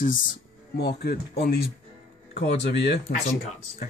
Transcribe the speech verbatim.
is market on these cards over here. Action some, cards.